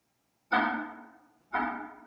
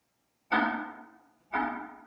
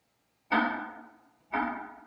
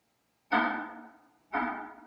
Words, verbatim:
(no speech)